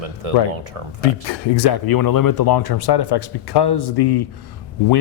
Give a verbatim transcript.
The right. long-term effects. Be- exactly. You want to limit the long-term side effects because the